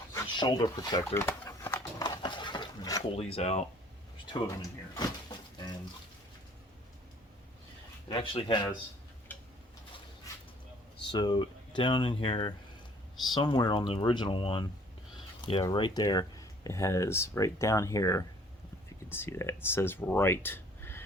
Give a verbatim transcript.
shoulder protector. I'm gonna pull these out. There's two of them in here, and it actually has, so down in here somewhere on the original one, yeah, right there, it has right down here, if you can see that, it says right.